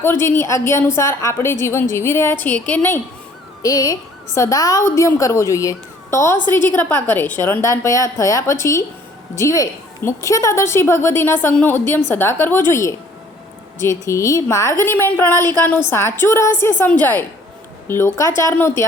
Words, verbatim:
ઠાકોરજીની આજ્ઞા અનુસાર આપણે જીવન જીવી રહ્યા છીએ કે નહીં એ સદા ઉદ્યમ કરવો જોઈએ, તો શ્રીજી કૃપા કરે. શરણદાન પયા થયા પછી જીવે મુખ્યતાદર્શી ભગવતીના સંઘનો ઉદ્યમ સદા કરવો જોઈએ, જેથી માર્ગની મેન પ્રણાલિકાનું સાચું રહસ્ય સમજાય. લોકાચારનો ત્યાગ